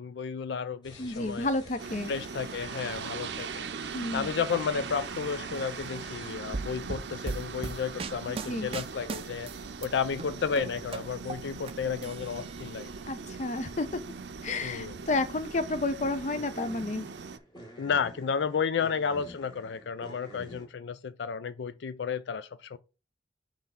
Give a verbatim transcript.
বইগুলো আরো বেশি জি, সময় ভালো থাকে। ফ্রেশ থাকে হ্যাঁ, ভালো থাকে। হুম। আমি যখন মানে প্রাপ্তবয়স্ক কাউকে দেখি আ বই পড়তেছে এবং বই এনজয় করছে আমার একটু জি। জেলাস লাগে যে ওটা আমি করতে পারি না এখন। আমার বই-টই পড়তে গেলে কেমন যেন অস্থির লাগে। আচ্ছা। হুম। তো এখন কি আপনার বই পড়া হয় না তার মানে? না, কিন্তু আমার বই নিয়ে অনেক আলোচনা করা হয়। কারণ আমার কয়েকজন ফ্রেন্ড আছে তারা অনেক বই-টই পড়ে। তারা সবসময়